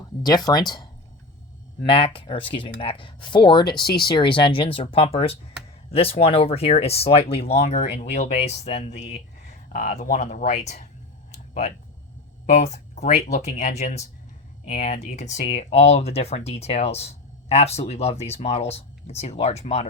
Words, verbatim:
different Mack, or excuse me, Mack, Ford C-Series engines or pumpers. This one over here is slightly longer in wheelbase than the, uh, the one on the right, but both great-looking engines, and you can see all of the different details. Absolutely love these models. You can see the large mod